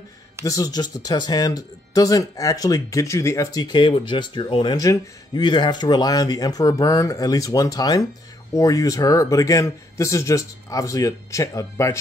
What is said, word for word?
This is just a test hand. It doesn't actually get you the F T K with just your own engine. You either have to rely on the Emperor burn at least one time, or use her. But again, this is just obviously a, ch a by